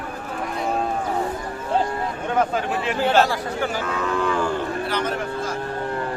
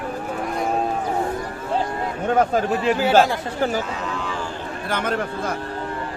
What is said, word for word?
বাচ্চা ভিডিও শেষ করলো আমার বাচ্চা